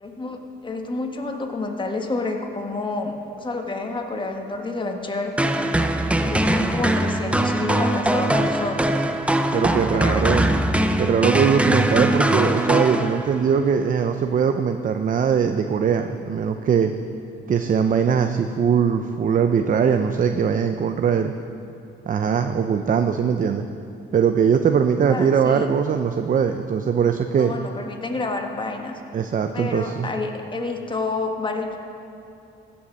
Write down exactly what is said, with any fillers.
Mu- He visto muchos documentales sobre cómo, o sea, los viajes a Corea del Norte y se ven chéveres porque es como trescientos cincuenta nosotros. Pero qué raro, qué raro que hay documentales porque, o sea, yo tengo entendido que eh, no se puede documentar nada de, de Corea, a menos que, que sean vainas así full, full arbitrarias, no sé, que vayan en contra del, ajá, ocultando, ¿sí me entiendes? Pero que ellos te permitan a ti Claro, grabar sí, cosas no se puede, entonces por eso es no, no que, permiten grabar vainas, exacto, pero entonces, hay- he visto varios